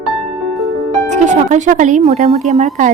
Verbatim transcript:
আজকে সকাল সকালই মোটামুটি আমার কাজ